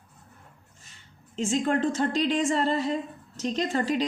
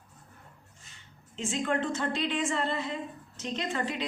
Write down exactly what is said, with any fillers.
is equal to thirty days आ रहा है, ठीक है, थर्टी डेज